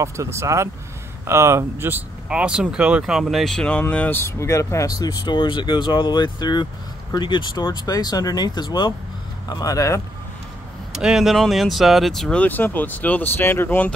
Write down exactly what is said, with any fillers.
off to the side. Uh, just awesome color combination on this. We got a pass-through storage that goes all the way through. Pretty good storage space underneath as well, I might add. And then on the inside, it's really simple. It's still the standard one